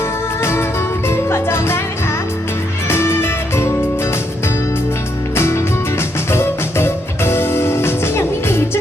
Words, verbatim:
ขอจองได้ไหมคะ